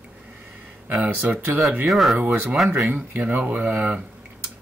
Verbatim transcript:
Uh, so to that viewer who was wondering, you know, uh,